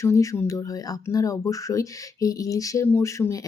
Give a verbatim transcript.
ভীষণই সুন্দর হয়। আপনারা অবশ্যই এই ইলিশের মরশুমে